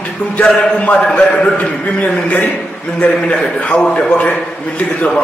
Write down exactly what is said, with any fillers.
ɗum jarane ummade ɓe ngari ɓe noddimi wiminen min ngari min ngari min eke hawrude hote min liggodira